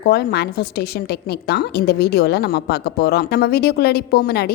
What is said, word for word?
கால் manifestation technique தான் இந்த வீடியோவில் நம்ம பார்க்க போகிறோம். நம்ம வீடியோக்குள்ளாடி போக முன்னாடி